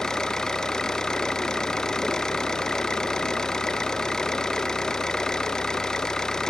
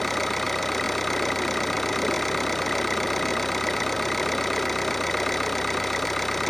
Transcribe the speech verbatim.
(no speech)